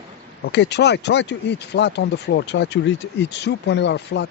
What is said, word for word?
Okay, try, try to eat flat on the floor. Try to eat soup when you are flat